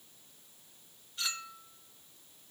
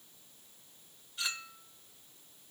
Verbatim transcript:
(no speech)